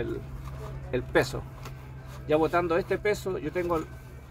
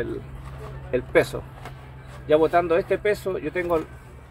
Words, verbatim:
el, el peso. Ya botando este peso, yo tengo